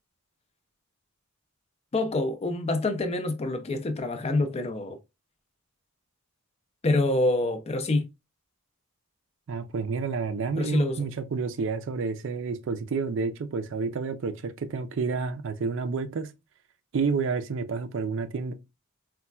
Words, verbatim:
Poco, un, bastante menos por lo que estoy trabajando, pero, pero, pero sí, Ah, pues mira, la verdad me pero sí lo dio uso. mucha curiosidad sobre ese dispositivo. De hecho, pues ahorita voy a aprovechar que tengo que ir a, a hacer unas vueltas y voy a ver si me paso por alguna tienda.